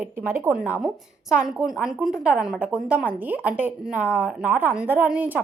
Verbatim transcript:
పెట్టి మరి కొన్నాము. సో అనుకు అనుకుంటుంటారనమాట కొంతమంది, అంటే నాట్ అందరూ అని